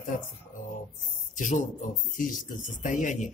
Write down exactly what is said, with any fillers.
в тяжелом физическом состоянии